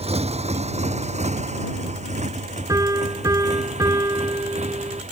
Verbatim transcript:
(no speech)